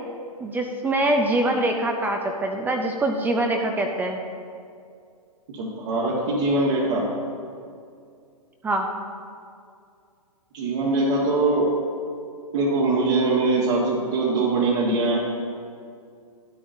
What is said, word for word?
जिसमें जीवन रेखा कहा जाता है, जिसका जिसको जीवन रेखा कहते हैं। अच्छा, भारत की जीवन रेखा। हाँ। जीवन रेखा तो देखो, मुझे मेरे हिसाब से तो दो बड़ी नदियां हैं।